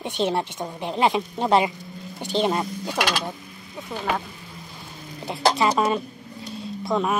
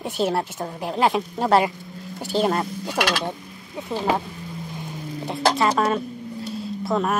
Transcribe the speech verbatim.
Just heat them up just a little bit. Nothing, no butter. Just heat them up just a little bit. Just heat them up. Put the top on them. Pull them on.